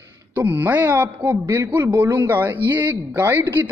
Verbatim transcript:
तो मैं आपको बिल्कुल बोलूँगा ये एक गाइड की